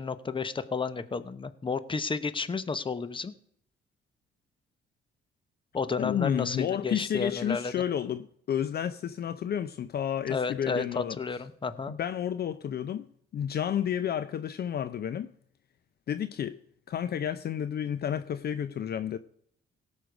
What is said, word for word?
nokta beşte falan yakaladım ben. Mor P C'ye geçişimiz nasıl oldu bizim? O dönemler Hmm, nasıl Mor geçti P C'ye yani geçişimiz ilerledi? şöyle oldu. Özden sitesini hatırlıyor musun? Ta eski Evet, evet, belediyenin orada. hatırlıyorum. Aha. Ben orada oturuyordum. Can diye bir arkadaşım vardı benim. Dedi ki kanka gel seni dedi bir internet kafeye götüreceğim dedi.